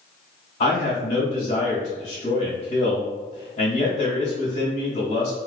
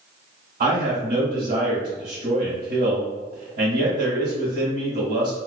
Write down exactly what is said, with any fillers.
I have no desire to destroy and kill, and yet there is within me the lust